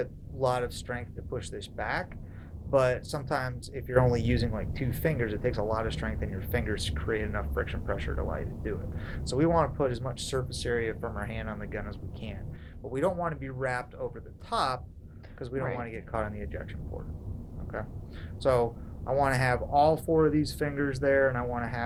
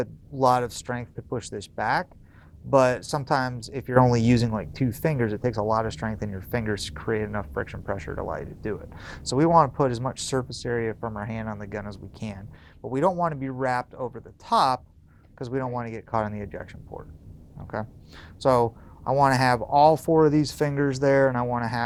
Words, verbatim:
a lot of strength to push this back, but sometimes if you're only using like two fingers, it takes a lot of strength in your fingers to create enough friction pressure to allow you to do it. So we want to put as much surface area from our hand on the gun as we can, but we don't want to be wrapped over the top because we don't right. want to get caught on the ejection port. Okay, so I want to have all four of these fingers there, and I want to have